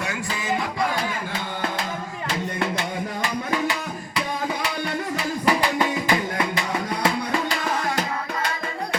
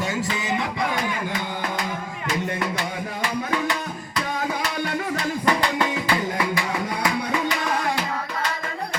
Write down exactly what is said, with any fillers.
సంక్షేమ పాలన తెలంగాణ మరుల త్యాగాలను తలుసుకొని